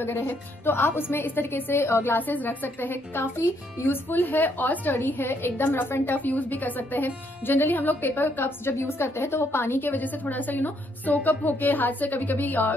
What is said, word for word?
वगैरह है तो आप उसमें इस तरीके से ग्लासेस रख सकते हैं। काफी यूजफुल है और स्टडी है, एकदम रफ एंड टफ यूज भी कर सकते हैं। जनरली हम लोग पेपर कप्स जब यूज करते हैं तो वो पानी की वजह से थोड़ा सा यू नो सोकअप होके हाथ से कभी कभी